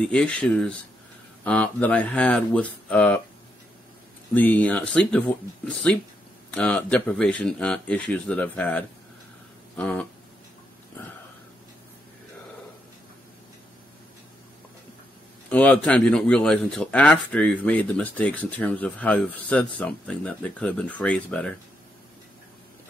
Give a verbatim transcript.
the issues uh, that I had with uh, the uh, sleep sleep uh, deprivation uh, issues that I've had. Uh, a lot of times you don't realize until after you've made the mistakes in terms of how you've said something that they could have been phrased better.